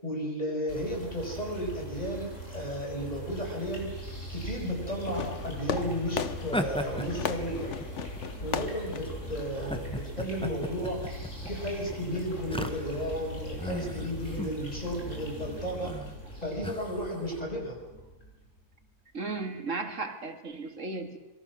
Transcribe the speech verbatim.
واللي هي بتوصله للاجيال آه، اللي موجوده حاليا كتير بتطلع اجيال مش آه، مش سويه، ودايما بت- آه، بتخلي الموضوع في حيز كبير من الاجرام وحيز كبير من الشرب والبلطجه، فدي طبعا الواحد مش حاببها. امم معاك حق في الجزئية دي.